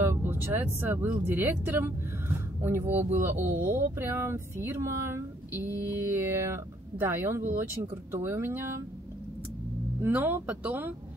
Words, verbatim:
Получается, был директором, у него было ООО, прям фирма, и да, и он был очень крутой у меня. Но потом